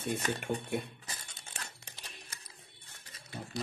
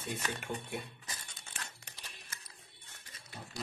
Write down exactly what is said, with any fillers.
इसे ठोक के अपना